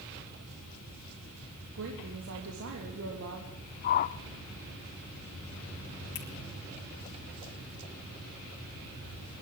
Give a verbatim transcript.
Greatly as I desire your love.